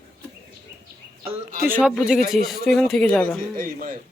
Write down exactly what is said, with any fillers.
তুই সব বুঝে গেছিস, তুই এখান থেকে যাবে।